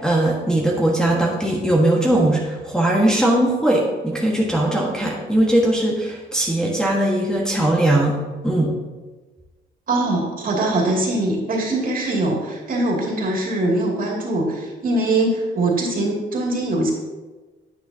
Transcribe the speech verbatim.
呃，你的国家当地有没有这种华人商会，你可以去找找看，因为这都是企业家的一个桥梁。嗯。哦，好的好的，谢谢你。但是应该是有，但是我平常是没有关注，因为我之前中间有